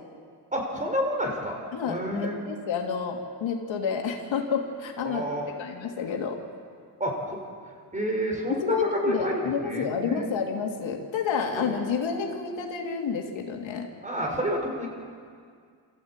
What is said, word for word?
あ、そんなもんなんですか？へはい、平気ですよ。あの、ネットで、あの、アマゾンで買いあましたけど。あ、あ、そ、えー、そんなそういうので価格で買えるんですありますよ。あね。ります、あります。ただ、あの、自分で組み立てるんですけどね。ああ、それは得意。